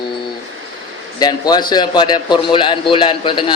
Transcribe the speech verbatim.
Dan puasa pada permulaan bulan pertengahan